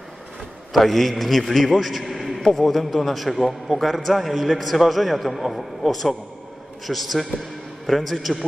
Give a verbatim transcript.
Ta jej gniewliwość powodem do naszego pogardzania i lekceważenia tą osobą. Wszyscy prędzej czy później